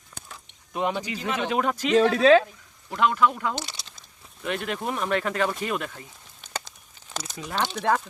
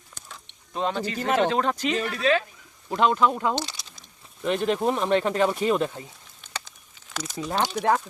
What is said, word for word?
তো আমরা চিজ ভেজে উঠাচ্ছি, উঠাও উঠাও উঠাও। তো এই যে দেখুন আমরা এখান থেকে আবার খেয়েও দেখাই। বিসমিল্লাহ।